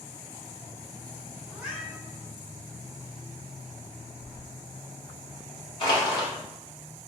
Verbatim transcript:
(no speech)